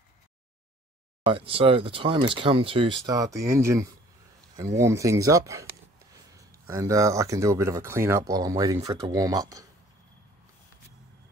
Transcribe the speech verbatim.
Right, so the time has come to start the engine and warm things up, and uh, I can do a bit of a clean up while I'm waiting for it to warm up.